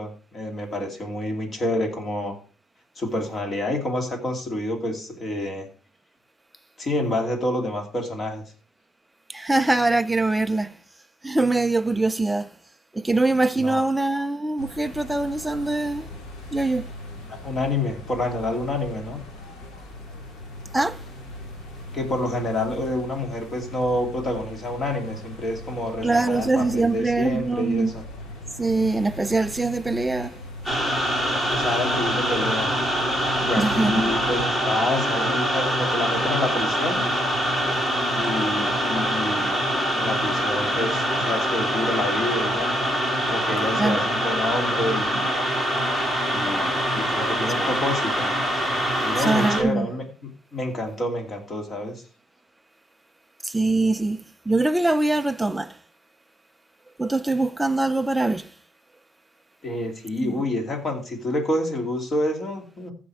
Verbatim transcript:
eh, me pareció muy, muy chévere como su personalidad y cómo está construido, pues, eh, sí, en base a todos los demás personajes. Ahora quiero verla. Me dio curiosidad. Es que no me imagino a No, una mujer protagonizando Yo-Yo. un anime, por lo general un anime, ¿no? ¿Ah? Que por lo general eh, una mujer pues no protagoniza un anime, siempre es como Claro, retomar no el sé si papel de siempre es un siempre y hombre. eso. Sí, en especial si es de pelea. Sabe que es de pelea. Y aquí pues nada, es una como que la meten en la prisión y, y, y en la prisión pues sabes que es duro la vida, ¿no? Porque ella se Claro. hace un buen hombre y, y, y como que tiene un propósito. Y no, muy chévere, a Sobre- mí me, me encantó, me encantó, ¿sabes? Sí, sí. Yo creo que la voy a retomar. Justo estoy buscando algo para ver. Eh, sí, uy, esa cuando, si tú le coges el gusto a eso,